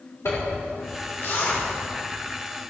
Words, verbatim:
(no speech)